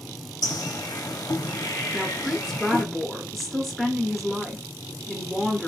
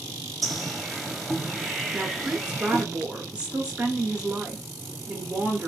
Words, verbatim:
Now Prince Radivor is still spending his life in wandering